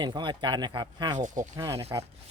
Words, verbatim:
ของอาจารย์นะครับห้าหกหกห้านะครับ